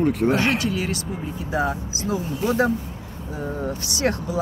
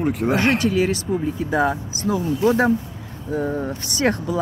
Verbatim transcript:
Да? Жители республики, да, с Новым годом, всех благ.